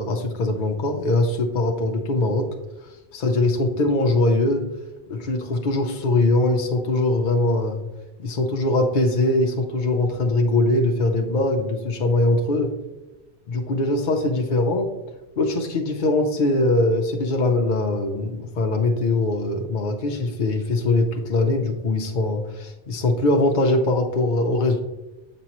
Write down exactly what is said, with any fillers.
à ceux de Casablanca et à ceux par rapport de tout le Maroc. C'est-à-dire ils sont tellement joyeux, tu les trouves toujours souriants, ils sont toujours vraiment, euh, ils sont toujours apaisés, ils sont toujours en train de rigoler, de faire des blagues, de se chamailler entre eux. Du coup déjà ça c'est différent. L'autre chose qui est différente c'est euh, c'est déjà la, la, enfin, la météo euh, Marrakech, il fait, il fait soleil toute l'année, du coup ils sont, ils sont plus avantagés par rapport au reste